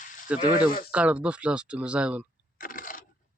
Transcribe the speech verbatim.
त्याचा व्हिडिओ काढत बसलो असतो मी जाऊन.